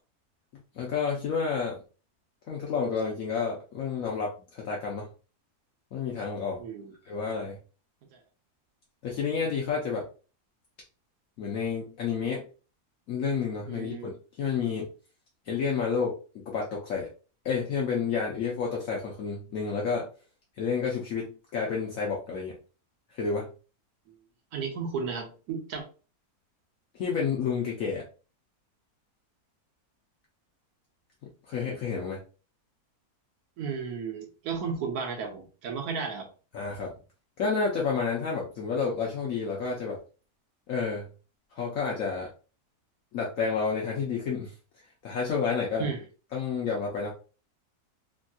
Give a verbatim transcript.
แล้วก็คิดว่าถ้าทดลองกับเราจริงๆก็ต้องยอมรับชะตากรรมเนาะไม่มีทางออกอืมหรือว่าอะไรเข้าใจแต่คิดในแง่ดีเขาอาจจะแบบ เหมือนในอนิเมะเรื่องหนึ่งเนาะในญี่ปุ่นที่มันมีเอเลี่ยนมาโลกอุกกาบาตตกใส่ เอ้ยที่มันเป็นยาน ยู เอฟ โอ ตกใส่คนคนหนึ่งแล้วก็เอเลี่ยนก็ชุบชีวิตกลายเป็นไซบอร์กอะไรเงี้ยเคยดูปะอันนี้คุ้นๆนะครับจะที่เป็นลุงแก่ๆอะเคยเคยเห็นไหมอืมก็คุ้นๆบ้างนะแต่ผมจำไม่ค่อยได้แล้วครับอ่าครับ ก็น่าจะประมาณนั้นถ้าแบบสมมติว่าเราเราโชคดีเราก็จะแบบ เออเขาก็อาจจะดัดแปลงเราในทางที่ดีขึ้น แต่ถ้าโชคร้ายหน่อยก็อืมต้องยอมรับไปนะ